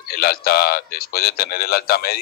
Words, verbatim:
el alta, después de tener el alta médica.